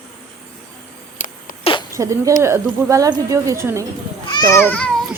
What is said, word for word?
সেদিনকে দুপুরবেলার ভিডিও কিছু নেই, তো